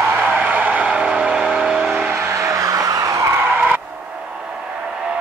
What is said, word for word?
(no speech)